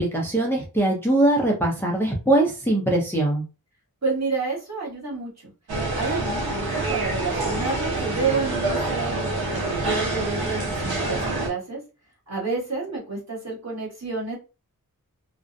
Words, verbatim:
aplicaciones te ayuda a repasar después sin presión? Pues mira, eso ayuda mucho. Hay algunas para relacionarlo que veo en otros que ver las distintas clases. A veces me cuesta hacer conexiones